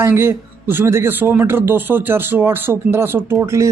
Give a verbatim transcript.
आएंगे उसमें देखिए सौ मीटर, दो सौ, चार सौ, आठ सौ, पंद्रह सौ टोटली